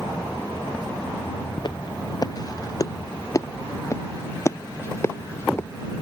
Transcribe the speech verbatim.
(no speech)